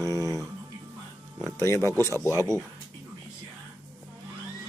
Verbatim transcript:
Hmm, matanya bagus, abu-abu.